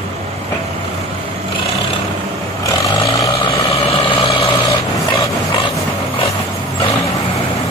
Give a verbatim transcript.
(no speech)